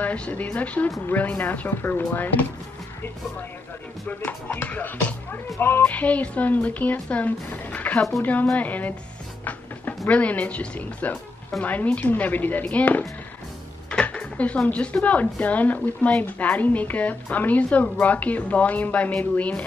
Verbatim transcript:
Gosh, these actually look really natural for one. Okay, so I'm looking at some couple drama and it's really uninteresting, so remind me to never do that again. Okay, so I'm just about done with my baddie makeup. I'm gonna use the Rocket Volume by Maybelline.